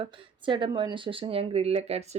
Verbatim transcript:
ചേട്ടൻ പോയതിന് ശേഷം ഞാൻ ഗ്രില്ലൊക്കെ അടിച്ച്